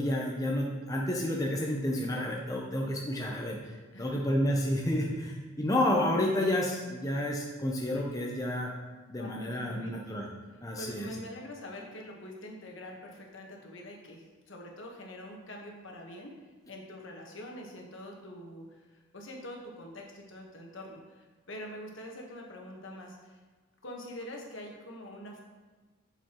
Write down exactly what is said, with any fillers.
Ya ya no antes sí lo tenía que hacer intencional, a ver, tengo tengo que escuchar, a ver, tengo que ponerme así. Y no, ahorita ya es ya es considero que es ya de manera natural. Así Pues me me es. alegra saber que lo pudiste integrar perfectamente a tu vida y que, sobre todo, generó un cambio para bien en tus relaciones y en todo tu, pues sí, en todo tu contexto y todo en tu entorno. Pero me gustaría hacerte una pregunta más. ¿Consideras que hay como una